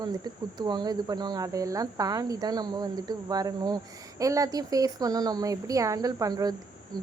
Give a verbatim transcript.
வந்துட்டு குத்துவாங்க, இது பண்ணுவாங்க. அதையெல்லாம் தாண்டி தான் நம்ம வந்துட்டு வரணும், எல்லாத்தையும் ஃபேஸ் பண்ணணும். நம்ம எப்படி ஹேண்டில் பண்ணுறது